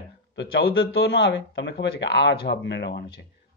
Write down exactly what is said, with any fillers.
તો ચૌદ તો ન આવે, તમને ખબર છે કે આ જવાબ મેળવવાનો છે.